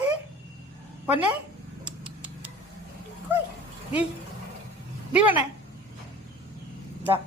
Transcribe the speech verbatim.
പൊന്നെ നീ നീ വേണേ